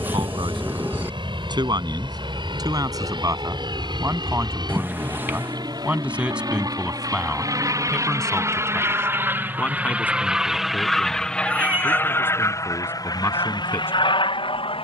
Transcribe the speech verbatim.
cold roast beef, two onions, two ounces of butter, one pint of boiling water, one dessert spoonful of flour, pepper and salt to taste, one tablespoonful of port wine, three tablespoonfuls of mushroom ketchup.